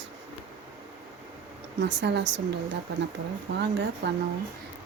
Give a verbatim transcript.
மசாலா சுண்டல் தான் பண்ண போகிறோம். வாங்க பண்ணுவோம்.